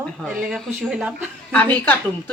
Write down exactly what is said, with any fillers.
এর লাগা খুশি হইলাম আমি কাটুম।